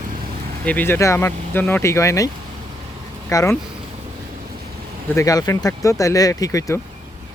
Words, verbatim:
এই ভিসাটা আমার জন্য ঠিক হয় নাই, কারণ যদি গার্লফ্রেন্ড থাকতো তাহলে ঠিক হইতো।